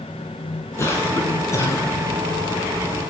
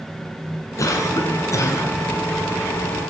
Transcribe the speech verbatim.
(no speech)